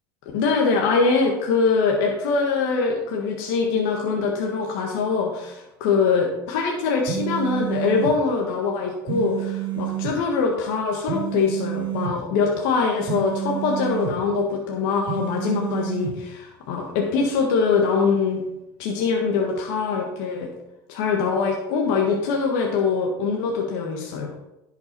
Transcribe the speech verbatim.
네네. 아예 그 애플 그 뮤직이나 그런 데 들어가서 그 타이틀을 치면은 앨범으로 나와 있고 막 주르륵 다 수록돼 있어요. 막 몇 화에서 첫 번째로 나온 것부터 막 마지막까지 아, 에피소드 나온 비지엠별로 다 이렇게 잘 나와 있고 막 유튜브에도 업로드 되어 있어요.